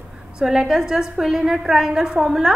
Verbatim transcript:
So let us just fill in a triangle formula.